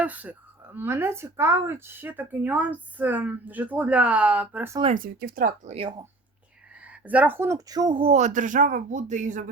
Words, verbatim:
всіх. Мене цікавить ще такий нюанс житло для переселенців, які втратили його. За рахунок чого держава буде їх забезпечувати?